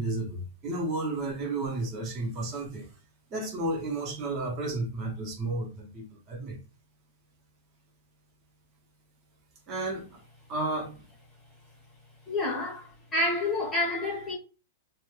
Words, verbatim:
visible. In a world where everyone is rushing for something, that's more emotional uh, present matters more than people admit. And uh, Yeah, and you know another thing.